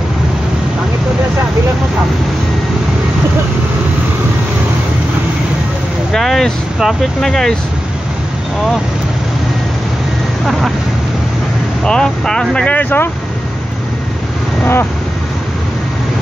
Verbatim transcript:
Langit tuh biasa, bilang motor. Guys, traffic na guys. Oh. Oh, taas na guys, oh. Oh.